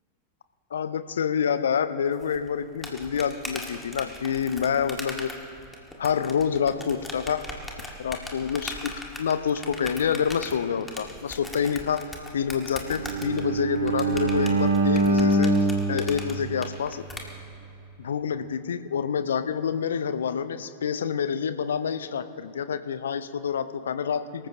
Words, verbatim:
आदत से भी याद आया मेरे को, एक बार इतनी गंदी आदत लगी थी ना कि मैं मतलब हर रोज रात को उठता था। रात को मतलब इतना तो उसको कहेंगे, अगर मैं सो गया होता, मैं सोता ही नहीं था, तीन बज जाते। तीन बजे के दौरान मेरे को एक बार एक बजे से एक बजे के आसपास भूख लगती थी और मैं जाके मतलब मेरे घर वालों ने स्पेशल मेरे लिए बनाना ही स्टार्ट कर दिया था कि हाँ इसको तो रात को खाना। रात की